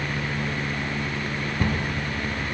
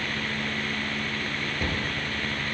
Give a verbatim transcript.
(no speech)